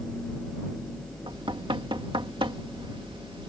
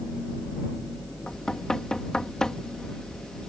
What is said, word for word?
(no speech)